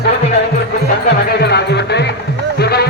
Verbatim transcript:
குழந்தைகளுக்கு தங்க நகைகள் ஆகியவற்றை